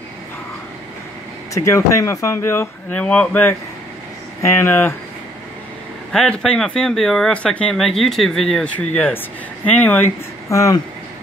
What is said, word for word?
to go pay my phone bill and then walk back. And uh, I had to pay my phone bill or else I can't make YouTube videos for you guys. Anyway, um,